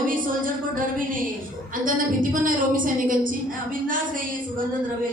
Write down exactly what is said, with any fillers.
Romney soldier को डर भी नहीं, अंताना भीती पण नाही रोमी सैनिकांची. बिंदास रहिए, सुगंध द्रव्य